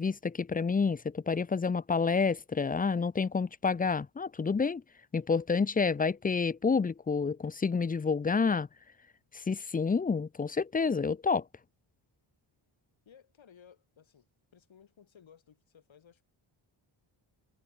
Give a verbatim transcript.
vista aqui para mim, você toparia fazer uma palestra? Ah, não tenho como te pagar. Ah, tudo bem. O importante é, vai ter público? Eu consigo me divulgar? Se sim, com certeza, eu topo. E, é, cara, eu, assim, principalmente quando você gosta do que você faz, eu acho